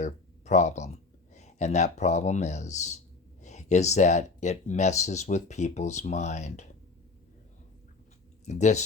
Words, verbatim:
problem. And that problem is, is that it messes with people's mind. This